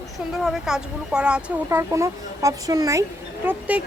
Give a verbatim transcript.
সুন্দরভাবে কাজগুলো করা আছে, ওঠার কোনো অপশন নাই। প্রত্যেক